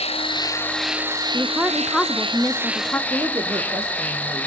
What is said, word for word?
It was hardly possible to miss such a touch. Can we get her question, like?